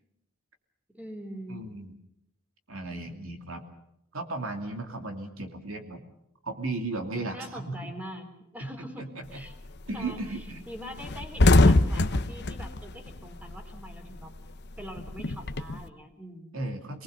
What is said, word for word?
อือืมมอะไรอย่างนี้ครับก็ประมาณนี้มั้งครับวันนี้เกี่ยวกับเรื่องแบบฮอบบี้ที่แบบไม่ได้หลัก น่าสนใจมากใช่ดีมากได้ได้เห็นหลากหลายฮอบบี้ที่แบบเออได้เห็นตรงกันว่าทำไมเราถึงแบบเป็นเราเราจะไม่ทำนะอะไรเงี้ยอืมเออเข้า